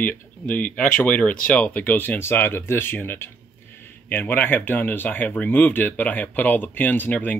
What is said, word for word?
The, the actuator itself, it goes inside of this unit. And what I have done is I have removed it, but I have put all the pins and everything